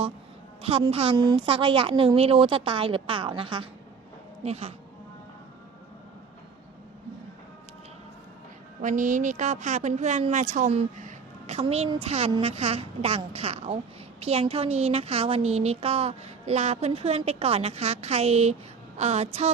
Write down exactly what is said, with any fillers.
ทำพันธุ์สักระยะหนึ่งไม่รู้จะตายหรือเปล่านะคะนี่ค่ะวันนี้นี่ก็พาเพื่อนๆมาชมขมิ้นชันนะคะด่างขาวเพียงเท่านี้นะคะวันนี้นี่ก็ลาเพื่อนๆไปก่อนนะคะใครเอ่อชอบ